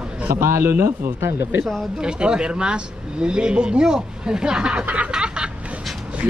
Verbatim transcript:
Katalo na, putang lapit. Kasi permas. Lilibog nyo.